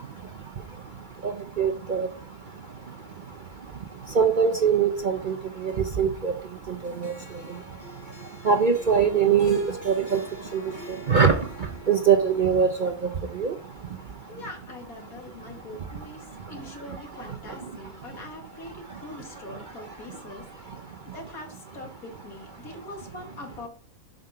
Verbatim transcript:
I get that. Sometimes you need something to really sink your teeth into emotionally. Have you tried any historical fiction before? Is that a newer genre for you? Yeah, I dabble. My go-to is usually fantasy, but I have read a few historical pieces that have stuck with me. There was one about